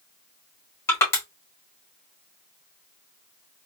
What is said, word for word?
(no speech)